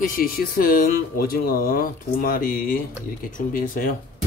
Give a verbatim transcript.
깨끗이 씻은 오징어 두 마리 이렇게 준비해서요.